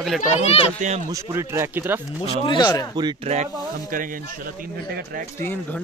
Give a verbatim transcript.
अगले टॉप की तरफ हैं, मुशपुरी ट्रैक की तरफ। मुशपुरी जा रहे हैं, पूरी ट्रैक हम करेंगे इंशाल्लाह। तीन घंटे का ट्रैक, तीन घंटे